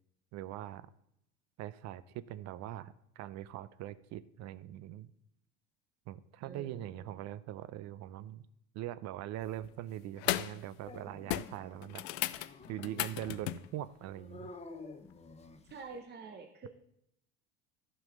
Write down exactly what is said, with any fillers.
หรือว่าไปสายที่เป็นแบบว่าการวิเคราะห์ธุรกิจอะไรอย่างนี้อืมถ้าได้ยินอย่างนี้ผมก็เลยรู้สึกว่าเออผมต้องเลือกแบบว่าเลือกเริ่มต้นดีๆเพราะไม่งั้นเดี๋ยวแบบเวลาย้ายสายแล้วมันแบบอยู่ดีเงินเดือนหล่นหวบอะไรอย่างนี้ ใช่ใช่คือ